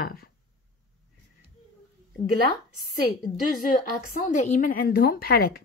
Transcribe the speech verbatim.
glacé deux e accent دائما عندهم بحال هكا